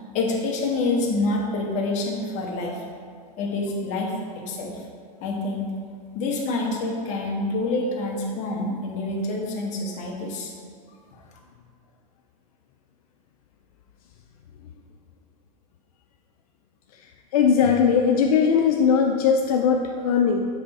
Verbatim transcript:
Education is not preparation for life, it is life itself. I think this mindset can truly transform individuals and societies. Exactly. Education is not just about earning.